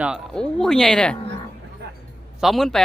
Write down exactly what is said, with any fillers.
โอ้ยใหญ่แท้สองหมื่นแปด